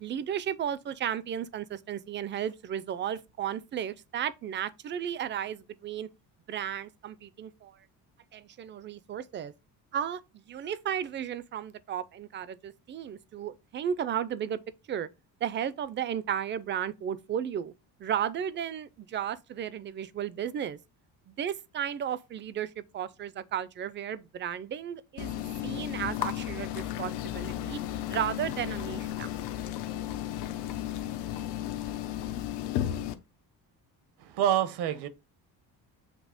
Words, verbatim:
Leadership also champions consistency and helps resolve conflicts that naturally arise between brands competing for attention or resources. A unified vision from the top encourages teams to think about the bigger picture, the health of the entire brand portfolio, rather than just their individual business. This kind of leadership fosters a culture where branding is seen as a shared responsibility rather than a niche task. Perfect.